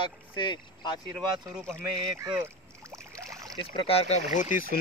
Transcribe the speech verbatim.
से आशीर्वाद स्वरूप हमें एक इस प्रकार का बहुत ही